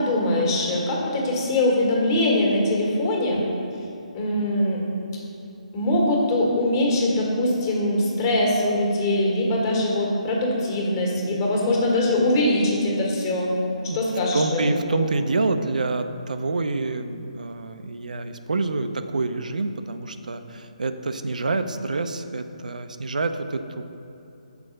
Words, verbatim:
думаешь, э, как вот эти все уведомления на телефоне м, могут у- уменьшить, допустим, стресс у людей, либо даже вот продуктивность, либо, возможно, даже увеличить это все? Что В скажешь по том-то и в этому? том-то и дело, для того и, а, я использую такой режим, потому что это снижает стресс, это снижает вот эту